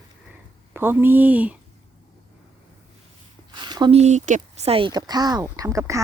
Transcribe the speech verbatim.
พอมีพอมีเก็บใส่กับข้าวทำกับข้าว